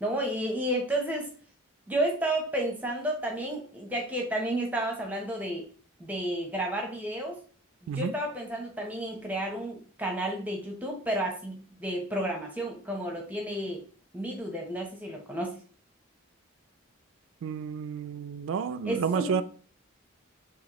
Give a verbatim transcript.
¿no? Y, y entonces yo estaba pensando también, ya que también estabas hablando de, de grabar videos, yo Ujú. estaba pensando también en crear un canal de YouTube, pero así de programación, como lo tiene Midudev, no sé si lo conoces. Mm, no, no Es me suena. un,